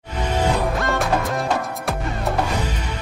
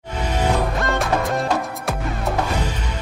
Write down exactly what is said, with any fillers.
(no speech)